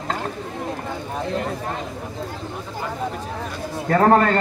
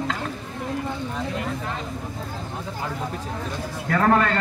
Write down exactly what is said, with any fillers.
ఎర్రమలై